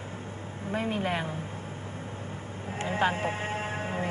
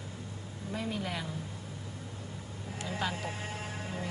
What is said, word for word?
ไม่มีแรงน้ำตาลตก